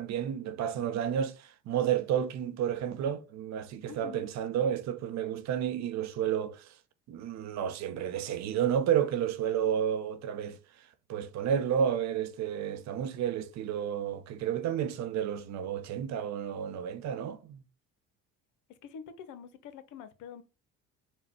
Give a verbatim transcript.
También pasan los años, Modern Talking, por ejemplo, así que estaba pensando, estos pues me gustan y, y los suelo, no siempre de seguido, ¿no? Pero que los suelo otra vez pues ponerlo, a ver este, esta música, el estilo, que creo que también son de los no- ochenta o no- noventa, ¿no? Es que siento que esa música es la que más predomina